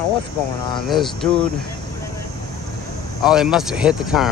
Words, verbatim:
What's going on? This dude, oh, they must have hit the car.